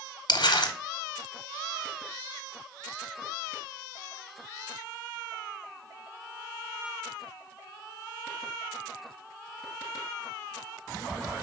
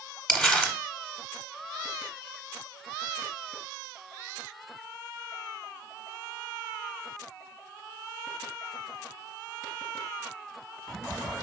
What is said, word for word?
(no speech)